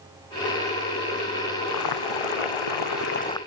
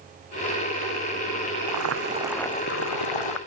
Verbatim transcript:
(no speech)